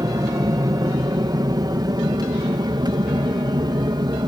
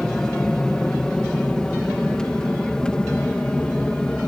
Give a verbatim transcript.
(no speech)